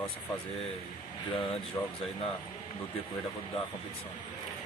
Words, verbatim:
possa fazer grandes jogos aí na, no decorrer da, da competição.